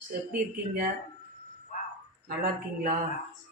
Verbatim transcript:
எப்படி இருக்கீங்க? நல்லா இருக்கீங்களா?